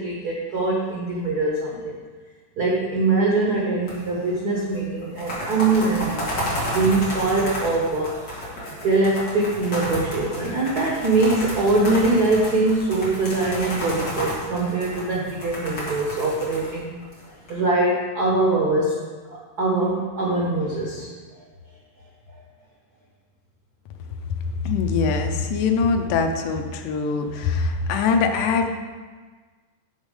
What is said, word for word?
we get caught in the middle something. Like imagine attending a business meeting and unknowingly being part of a galactic negotiation, and that makes ordinary life seem so fragile and difficult compared to the hidden universe operating right above us, our, our noses. Yes, you know, that's so true. And at